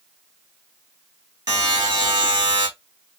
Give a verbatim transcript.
(no speech)